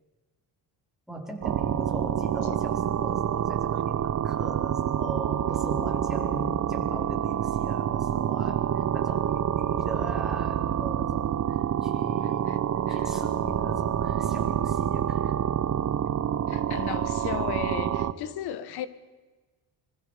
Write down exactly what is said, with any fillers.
我讲讲挺不错，我记得我小时候的时候，在这个电脑课的时候，不是玩这样讲到的游戏啊，我是玩那种有鱼的啊，然后那种去去吃鱼的那种小游戏呀。很搞笑诶，就是还